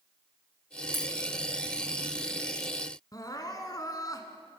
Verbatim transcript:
(no speech)